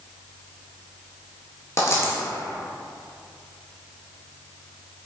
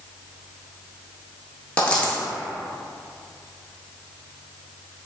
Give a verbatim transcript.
(no speech)